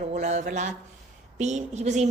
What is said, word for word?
all over, like being, he was in